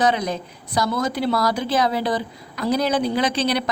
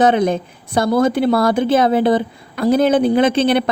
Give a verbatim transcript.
ല്ലേ സമൂഹത്തിന് മാതൃകയാവേണ്ടവർ. അങ്ങനെയുള്ള നിങ്ങളൊക്കെ ഇങ്ങനെ